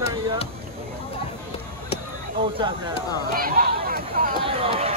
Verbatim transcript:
Turn you up. Old top now. All right.